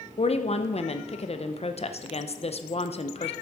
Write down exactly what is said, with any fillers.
forty-one women picketed in protest against this wanton persecution.